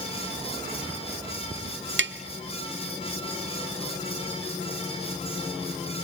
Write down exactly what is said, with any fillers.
(no speech)